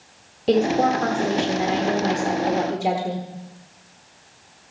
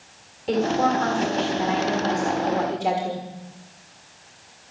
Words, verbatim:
It is upon consolation that I know myself, or what you judge me.